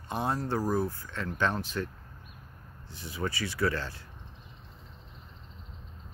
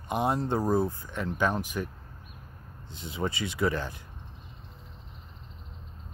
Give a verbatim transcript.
on the roof and bounce it. This is what she's good at.